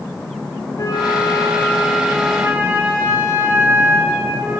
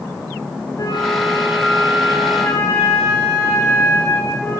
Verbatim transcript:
(no speech)